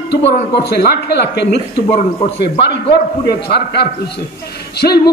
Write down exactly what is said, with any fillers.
মৃত্যুবরণ করছে, লাখে লাখে মৃত্যুবরণ করছে, বাড়িঘর পুড়ে ছারখার হয়েছে। সেই